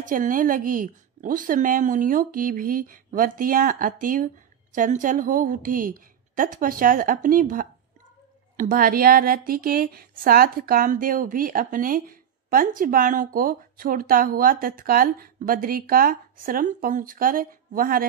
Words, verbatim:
चलने लगी। उस समय मुनियों की भी वृत्तियां अतीव चंचल हो उठी। तत्पश्चात अपनी भार्या रति के साथ कामदेव भी अपने पंच बाणों को छोड़ता हुआ तत्काल बद्रिकाश्रम पहुंचकर वहां